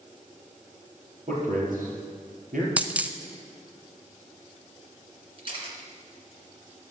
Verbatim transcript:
Footprints. Here?